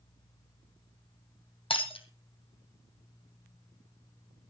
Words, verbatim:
(no speech)